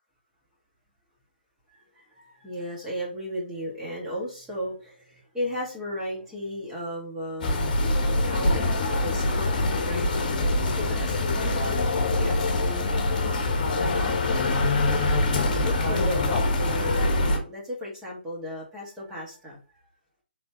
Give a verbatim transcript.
Yes, I agree with you. And also, it has variety of um, how it is cooked, right? So the pasticcino is actually uh, like, let's say for example the pesto pasta.